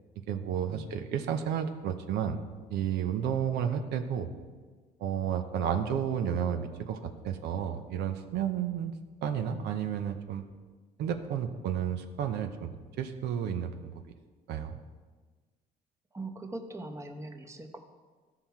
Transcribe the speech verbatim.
이게 뭐 사실 일상생활도 그렇지만 이 운동을 할 때도 어 약간 안 좋은 영향을 미칠 것 같아서 이런 수면 습관이나 아니면은 좀 핸드폰 보는 습관을 좀 고칠 수 있는 방법이 있을까요? 어 그것도 아마 영향이 있을 거예요.